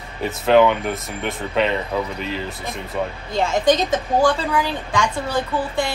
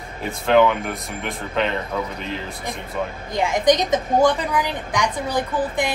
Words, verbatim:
it's fell into some disrepair over the years, it if, seems like. Yeah, if they get the pool up and running, that's a really cool thing.